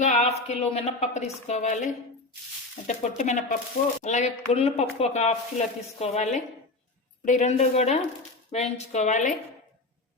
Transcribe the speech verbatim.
Half kilo మినపప్పు తీసుకోవాలి, అంటే పొట్టు మినపప్పు. అలాగే గుళ్ళు పప్పు ఒక హాఫ్ కిలో తీసుకోవాలి. ఇప్పుడు ఈ రెండు కూడా వేయించుకోవాలి.